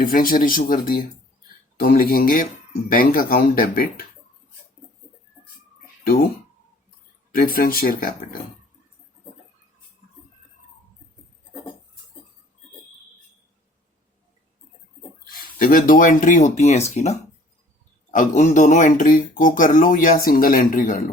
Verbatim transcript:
Differential ratio कर दिए तो हम लिखेंगे bank account debit to preference share capital. देखो दो एंट्री होती हैं इसकी ना, अब उन दोनों एंट्री को कर लो या सिंगल एंट्री कर लो।